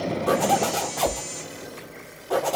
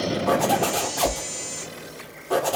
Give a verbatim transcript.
(no speech)